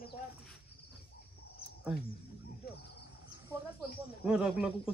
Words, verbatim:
Ay. Huwag at pun-pun. Huwag ako